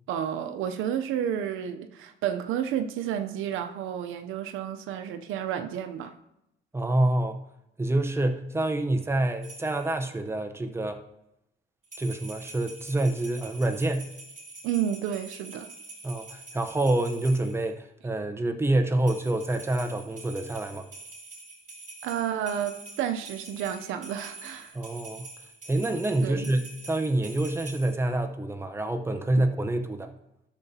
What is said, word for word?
呃，我学的是本科是计算机，然后研究生算是偏软件吧。哦，也就是相当于你在加拿大学的这个这个什么是计算机呃软件。嗯，对，是的。哦，然后你就准备呃就是毕业之后就在加拿大找工作留下来嘛。呃，暂时是这样想的。哦，哎，那你那你就对。是相当于你研究生是在加拿大读的嘛，然后本科是在国内读的。